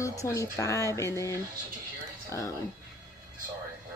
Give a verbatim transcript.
twenty-five, and then um